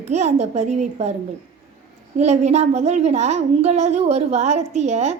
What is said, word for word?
அந்த பதிவை பாருங்கள். இதில் வினா முதல் வினா, உங்களது ஒரு வாகத்திய